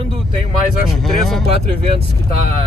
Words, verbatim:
Tenho mais, acho, uhum. três ou quatro eventos que tá